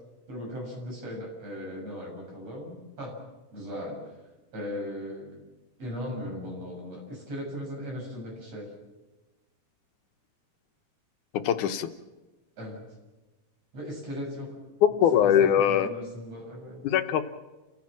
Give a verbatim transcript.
Dur bakalım şimdi şeyde ee, ne var bakalım. Ha, güzel. Ee, inanmıyorum bunun olduğuna. İskeletimizin en üstündeki şey. Kafatası. Evet. Ve iskelet yok. Çok kolay ya. Evet. Bir dakika.